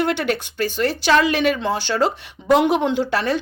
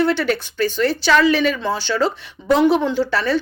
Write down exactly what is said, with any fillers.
elevated expressway, চার লেনের মহাসড়ক, বঙ্গবন্ধু টানেল,